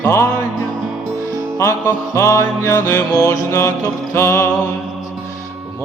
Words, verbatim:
кохання, а кохання не можна топтать.